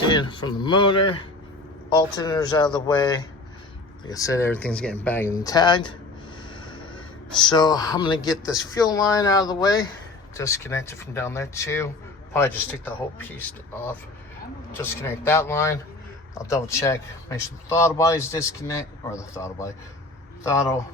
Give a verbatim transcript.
in from the motor, alternators out of the way. Like I said, everything's getting bagged and tagged. So I'm gonna get this fuel line out of the way, disconnect it from down there too. Probably just take the whole piece off, disconnect that line. I'll double check, make sure the throttle body's disconnect, or the throttle body, throttle